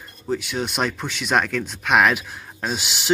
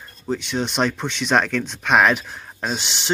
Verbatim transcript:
which, as I say, pushes that against the pad, and as soon